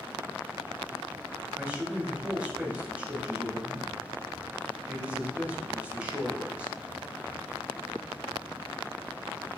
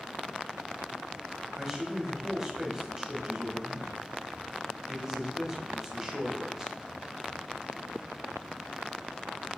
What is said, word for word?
I surveyed the whole space that stretches overhead. It is as desperate as the shore was.